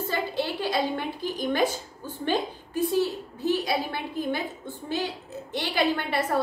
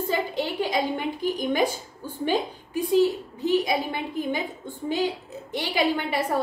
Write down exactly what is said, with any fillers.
set ए के element की image, उसमें किसी भी एलिमेंट की इमेज, उसमें एक एलिमेंट ऐसा